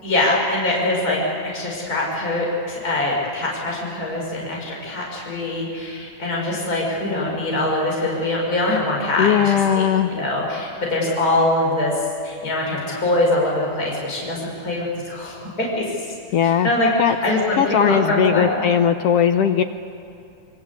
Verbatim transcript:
Yeah, and there there's, like, extra scrap coat, uh, cat scratching post and extra cat tree, and I'm just like, "We don't need all of this 'cause we on we only have one cat, and it's just me," Yeah. you know? But there's all of this you know, and her toys all over the place, but she doesn't play with the toys. Yeah, And I'm like, cats "I just wanna cats take aren't them as from big a her." fan of toys, we get